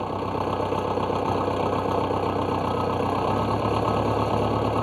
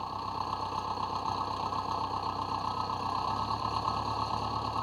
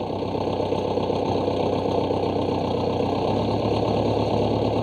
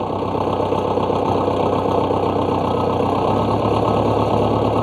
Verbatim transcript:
(no speech)